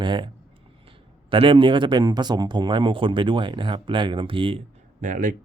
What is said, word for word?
นะฮะแต่เล่มนี้ก็จะเป็นผสมผงไม้มงคลไปด้วยนะครับแลกกับน้ำพีนะเลข